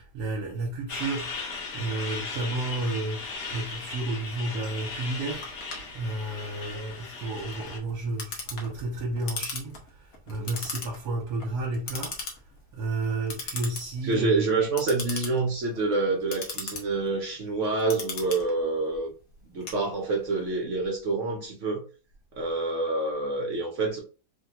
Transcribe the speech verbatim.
la, la, la culture, euh, notamment euh, la culture au niveau de la culinaire. Euh, on, on mange, je trouve, très très bien en Chine, euh, même si c'est parfois un peu gras les plats. Euh, puis aussi... Parce que j'ai, j'ai vachement cette vision, tu sais, de la, de la cuisine chinoise où, euh, de par en fait les, les restaurants un petit peu, euh, et en fait